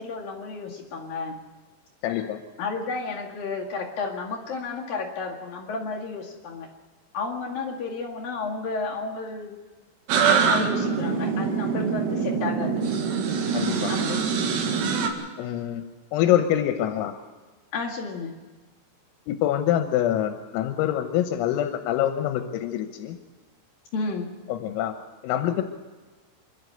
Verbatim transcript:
உள்ளவங்களும் யோசிப்பாங்க. கண்டிப்பா அதுதான் எனக்கு கரெக்டா இருக்கும். நமக்குனாலும் கரெக்டா இருக்கும். நம்மள மாதிரி யோசிப்பாங்க. அவங்கன்னா அது பெரியவங்கன்னா அவங்க அவங்க யோசிக்கிறாங்க. அது நம்மளுக்கு வந்து செட் ஆகாது. கண்டிப்பா. ம். உங்ககிட்ட ஒரு கேள்வி கேட்கலாங்களா? ஆ சொல்லுங்க. இப்போ வந்து அந்த நண்பர் வந்து ச நல்ல நல்லவங்கன்னு நம்மளுக்கு தெரிஞ்சிருச்சு. ம். ஓகேங்களா? நம்மளுக்கு